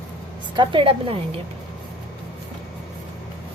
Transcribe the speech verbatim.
इसका पेड़ा बनाएंगे।